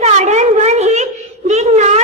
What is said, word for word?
Pardon, one, he did not